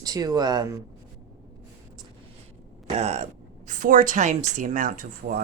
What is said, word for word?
to um, uh, four times the amount of water.